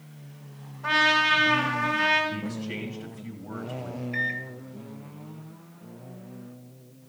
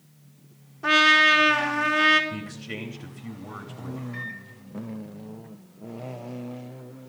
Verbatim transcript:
He exchanged a few words with her.